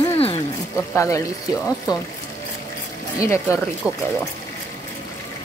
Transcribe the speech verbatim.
Mmm, esto está delicioso. Mire qué rico quedó.